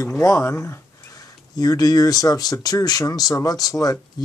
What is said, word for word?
one, u du substitution, so let's let